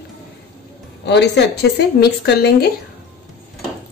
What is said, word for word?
और इसे अच्छे से मिक्स कर लेंगे।